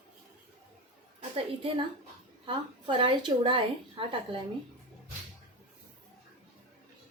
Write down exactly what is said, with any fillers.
आता इथे ना हा फराळी चिवडा आहे, हा टाकलाय मी.